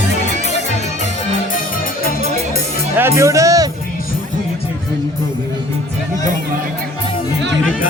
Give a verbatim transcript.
হ্যাঁ দিওরে